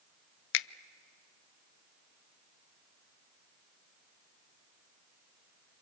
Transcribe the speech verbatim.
(no speech)